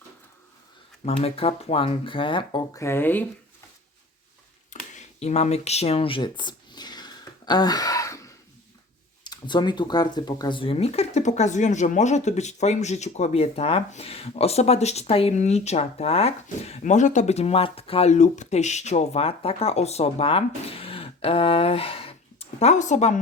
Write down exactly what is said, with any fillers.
Mamy kapłankę, ok. I mamy księżyc. Ech. Co mi tu karty pokazują? Mi karty pokazują, że może to być w twoim życiu kobieta, osoba dość tajemnicza, tak? Może to być matka lub teściowa, taka osoba. Ech. Ta osoba